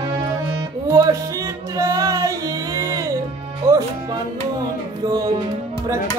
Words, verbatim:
O și trăi, o șpanunchiul